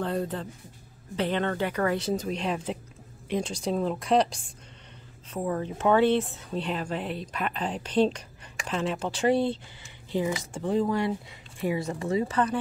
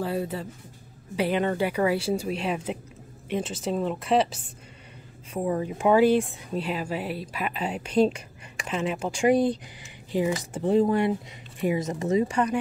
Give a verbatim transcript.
Below the banner decorations, we have the interesting little cups for your parties. We have a, a pink pineapple tree. Here's the blue one. Here's a blue pineapple.